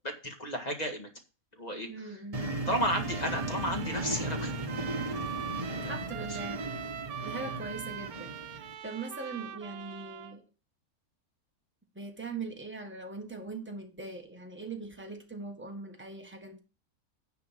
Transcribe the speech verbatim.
بدي لكل حاجه قيمتها، اللي هو ايه، طالما عندي انا طالما عندي نفسي انا بخدمها. الحمد لله، دي حاجه كويسه جدا. طب مثلا يعني بتعمل ايه على لو انت وانت متضايق؟ يعني ايه اللي بيخليك تموف اون من اي حاجه انت